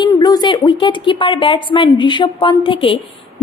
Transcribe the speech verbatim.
green ব্লুজের wicket keeper batsman Rishabh Pant থেকে